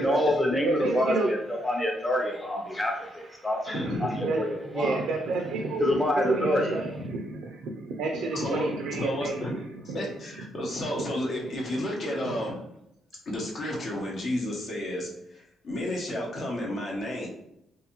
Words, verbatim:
No, the name of the law is on the authority on behalf of it. Stops on the authority of the law. Yeah, that, that people. Because the law has authority. Exodus twenty-three. So, so, so if, if you look at um the scripture when Jesus says, "Many shall come in my name,